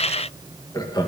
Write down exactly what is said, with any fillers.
(no speech)